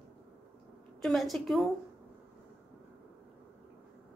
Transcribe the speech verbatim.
就蛮 insecure。